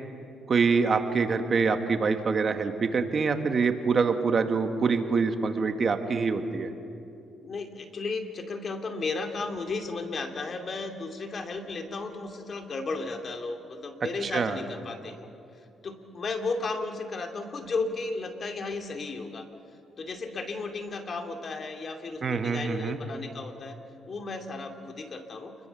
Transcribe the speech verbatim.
कोई आपके घर पे आपकी वाइफ़ वग़ैरह हेल्प भी करती हैं या फिर ये पूरा का पूरा जो पूरी की पूरी रिस्पॉन्सिबिलिटी आपकी ही होती है? नहीं, एक्चुअली चक्कर क्या होता है, मेरा काम मुझे ही समझ में आता है, मैं दूसरे का हेल्प लेता हूँ, तो मुझसे थोड़ा गड़बड़ हो जाता है लोग, मतलब मेरे हिसाब अच्छा, से नहीं कर पाते हैं। तो मैं वो काम उनसे कराता हूँ जो कि लगता है कि हाँ, ये सही ही होगा। तो जैसे कटिंग-वटिंग का काम होता है या फिर हुँ, उसमें हुँ, हुँ, डिज़ाइन-विज़ाइन हुँ। बनाने का होता है, वो मैं सारा खुद ही करता हूँ।